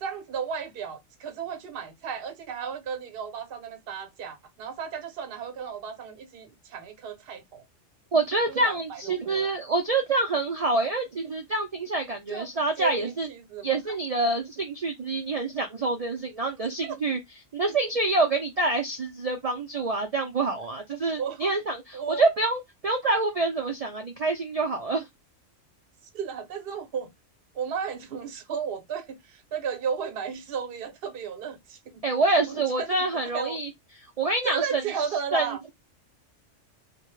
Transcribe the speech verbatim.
这样子的外表，可是会去买菜，而且还会跟一个欧巴桑在那边杀价，然后杀价就算了，还会跟欧巴桑一起抢一颗菜头。我觉得这样其实，我觉得这样很好，因为其实这样听起来感觉杀价也是也是你的兴趣之一，你很享受这件事情，然后你的兴趣，你的兴趣也有给你带来实质的帮助啊，这样不好吗？就是你很想，我觉得不用不用在乎别人怎么想啊，你开心就好了。是啊，但是我我妈也常说我对那个优惠买一送一特别有热情。哎、欸，我也是，我真的很容易，我跟你讲省省。